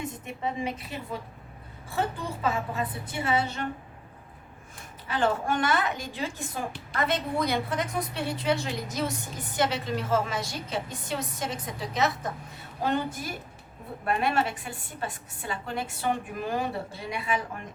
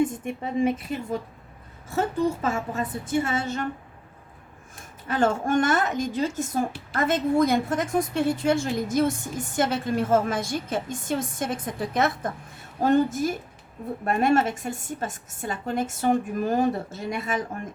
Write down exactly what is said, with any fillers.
N'hésitez pas à m'écrire votre retour par rapport à ce tirage. Alors, on a les dieux qui sont avec vous. Il y a une protection spirituelle, je l'ai dit aussi ici avec le miroir magique. Ici aussi avec cette carte. On nous dit, bah même avec celle-ci, parce que c'est la connexion du monde général, on est